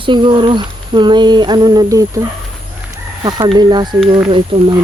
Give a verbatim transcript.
Siguro may ano na dito. Sa kabila siguro ito may